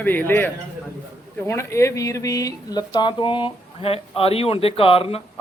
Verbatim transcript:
ਵੇਖ ਲਏ ਆ ਤੇ ਹੁਣ ਇਹ ਵੀਰ ਵੀ ਲੱਤਾਂ ਤੋਂ ਹੈ ਆਰੀ ਹੋਣ ਦੇ ਕਾਰਨ